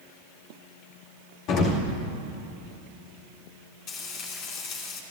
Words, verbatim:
(no speech)